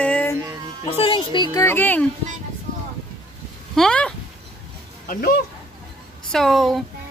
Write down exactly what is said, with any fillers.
Asa yung speaker, gang? Huh? Ano? So,